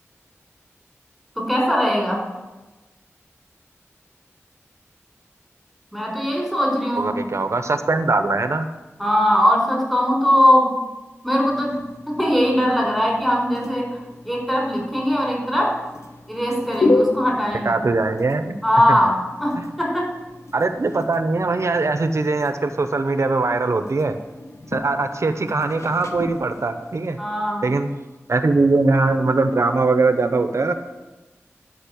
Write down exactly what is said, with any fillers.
तो कैसा रहेगा? मैं तो यही सोच रही होगा कि हूँ। क्या होगा, सस्पेंस डालना है ना। हाँ, और सच कहूँ तो मेरे को तो यही डर लग रहा है कि हम जैसे एक तरफ लिखेंगे और एक तरफ इरेज करेंगे, उसको हटाएंगे। मिटाते जाएंगे। हाँ। अरे तुझे पता नहीं है भाई, ऐ- ऐसी चीजें आजकल सोशल मीडिया पे वायरल होती है। अच्छी अच्छी कहानी कहाँ कोई नहीं पढ़ता, ठीक है। हाँ। लेकिन ऐसी चीजें जहाँ मतलब ड्रामा वगैरह ज्यादा होता है ना,